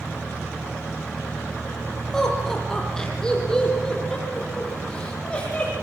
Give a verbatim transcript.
(no speech)